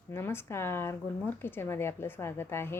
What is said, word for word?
नमस्कार, गुलमोहर किचनमध्ये आपलं स्वागत आहे.